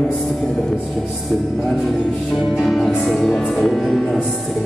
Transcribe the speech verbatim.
Us together was just imagination, and I said what's holding us together.